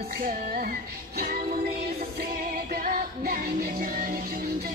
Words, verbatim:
영원해서 새벽 난 여전히 존재